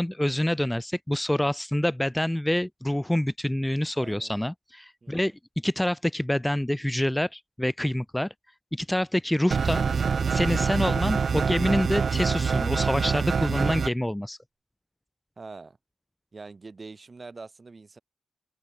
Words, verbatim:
özüne dönersek bu soru aslında beden ve ruhun bütünlüğünü soruyor Aynen. sana. Hı hı. Ve iki taraftaki bedende hücreler ve kıymıklar, iki taraftaki ruh da senin sen olman, o geminin de Thesus'un, o savaşlarda kullanılan gemi olması. Ha. Yani ge- değişimler de aslında bir insan